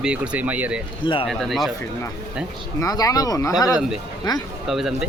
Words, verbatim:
বিয়ে করছে এই মাইয়ারে? না না জানাবো না। কবে জানবে? কবে জানবে?